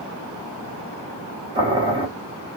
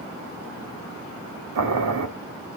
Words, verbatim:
(no speech)